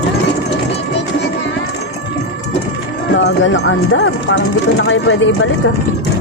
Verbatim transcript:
Bagal ng andar. Parang di ko na kayo pwede ibalik ah.